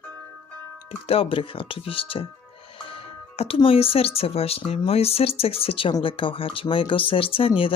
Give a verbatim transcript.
Tych dobrych oczywiście. A tu moje serce właśnie. Moje serce chce ciągle kochać. Mojego serca nie da